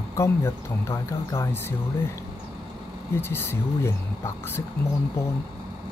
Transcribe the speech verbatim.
今日同大家介紹呢呢支小型白色 Mon 波。